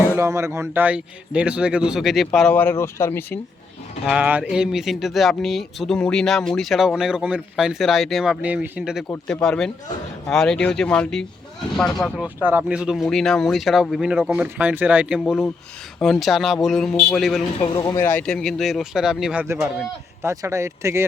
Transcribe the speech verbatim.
হলো আমার ঘন্টায় দেড়শো থেকে দুশো কেজি পার আওয়ারের রোস্টার মেশিন। আর এই মেশিনটাতে আপনি শুধু মুড়ি না, মুড়ি ছাড়াও অনেক রকমের ফ্রাইন্সের আইটেম আপনি এই মেশিনটাতে করতে পারবেন। আর এটি হচ্ছে মাল্টি পারপাস রোস্টার। আপনি শুধু মুড়ি না, মুড়ি ছাড়াও বিভিন্ন রকমের ফ্রাইন্সের আইটেম বলুন, চানা বলুন, মুগফলি বলুন, সব রকমের আইটেম কিন্তু এই রোস্টারে আপনি ভাজতে পারবেন। তাছাড়া এর থেকে